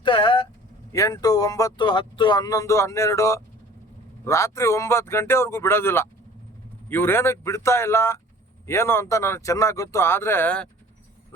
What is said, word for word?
ಮತ್ತೆ ಎಂಟು ಒಂಬತ್ತು ಹತ್ತು ಹನ್ನೊಂದು ಹನ್ನೆರಡು ರಾತ್ರಿ ಒಂಬತ್ತು ಗಂಟೆವರೆಗೂ ಬಿಡೋದಿಲ್ಲ. ಇವ್ರೇನಕ್ಕೆ ಬಿಡ್ತಾ ಇಲ್ಲ ಏನು ಅಂತ ನನಗೆ ಚೆನ್ನಾಗಿ ಗೊತ್ತು. ಆದರೆ